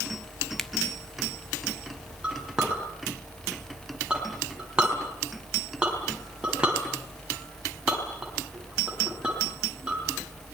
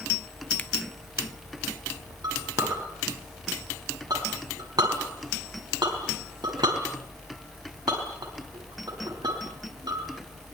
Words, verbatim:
(no speech)